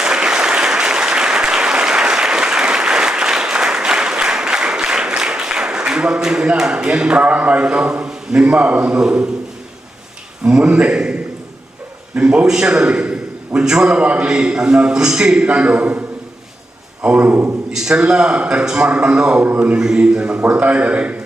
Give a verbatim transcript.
ಇವತ್ತಿನ ದಿನ ಏನು ಪ್ರಾರಂಭ ಆಯಿತು, ನಿಮ್ಮ ಒಂದು ಮುಂದೆ ನಿಮ್ಮ ಭವಿಷ್ಯದಲ್ಲಿ ಉಜ್ವಲವಾಗಲಿ ಅನ್ನೋ ದೃಷ್ಟಿ ಇಟ್ಕೊಂಡು ಅವರು ಇಷ್ಟೆಲ್ಲ ಖರ್ಚು ಮಾಡಿಕೊಂಡು ಅವರು ನಿಮಗೆ ಇದನ್ನು ಕೊಡ್ತಾ ಇದ್ದಾರೆ.